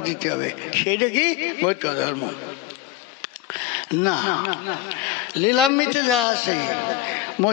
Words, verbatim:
দিতে হবে, সেইটা কি বৈদিক ধর্ম না। লীলাম্বিতে যা আছে